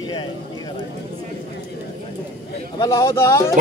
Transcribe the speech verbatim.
अब लाओ दा